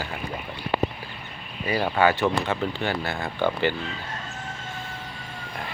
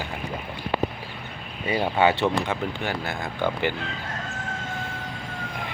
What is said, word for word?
นี่เราพาชมครับเพื่อนๆนะฮะก็เป็น